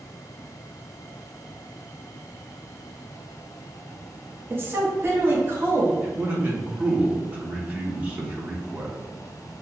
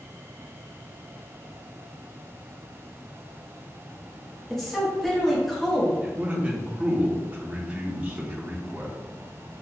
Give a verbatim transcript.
It's so bitterly cold. It would have been cruel to refuse such a request.